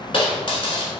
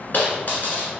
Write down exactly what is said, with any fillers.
(no speech)